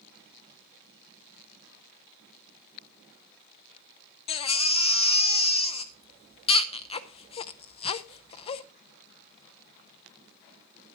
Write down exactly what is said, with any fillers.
(no speech)